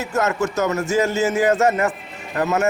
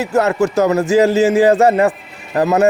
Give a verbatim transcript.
আর করতে হবে না, যে নিয়ে নিয়ে যায় মানে